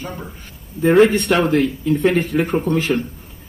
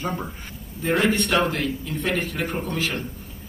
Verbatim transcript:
Remember, the register of the Independent Electoral Commission